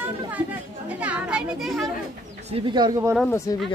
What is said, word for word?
CP का अर्को बनाउनु न सिपी